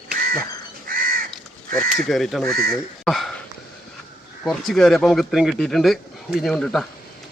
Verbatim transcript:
കുറച്ച് കയറിയിട്ടാണ് പൊട്ടിക്കുന്നത്. കുറച്ച് കയറി അപ്പോൾ നമുക്ക് ഇത്രയും കിട്ടിയിട്ടുണ്ട്. ഇനി കൊണ്ട് കേട്ടോ